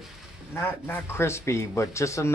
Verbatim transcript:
Not not crispy, but just enough.